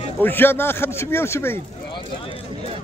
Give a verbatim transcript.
والجامعة خمسمية وسبعين.